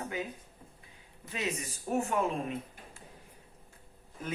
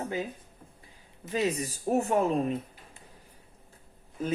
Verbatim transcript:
B vezes o volume